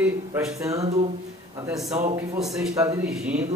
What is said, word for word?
prestando atenção ao que você está dirigindo.